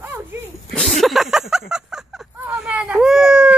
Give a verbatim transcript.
Oh, geez. Oh, man, that's scary.